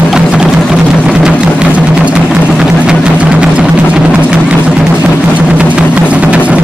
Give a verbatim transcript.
(no speech)